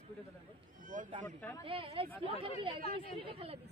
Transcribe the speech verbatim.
স্পিডে চালাবো বল টান এ স্লো খেলবি স্পিডে খেলবি